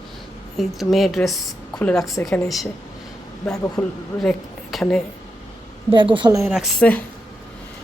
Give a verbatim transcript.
এই তো মেয়ে ড্রেস খুলে রাখছে এখানে এসে, ব্যাগও খুলে এখানে ব্যাগও ফেলায় রাখছে।